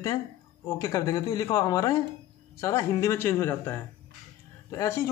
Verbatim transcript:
हैं, ओके कर देंगे तो ये लिखा हुआ हमारा सारा हिंदी में चेंज हो जाता है। तो ऐसी